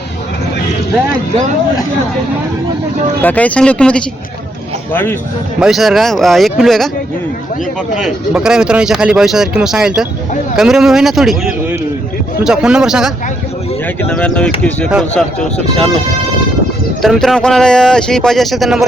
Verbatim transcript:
काय सांगली किंमतीची? बावीस बावीस हजार का? एक किलो आहे का? बकरा आहे मित्रांनो. याच्या खाली बावीस हजार किंमत सांगायला तर कमी रमी होईल ना थोडी? तुमचा फोन नंबर सांगा. नव्याण्णव एकवीस एकोणसाठ चौसष्ट शहाण्णव. तर मित्रांनो कोणाला शेळी पाहिजे असेल तर नंबर